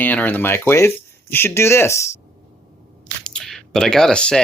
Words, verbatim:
pan or in the microwave, you should do this. But I gotta say,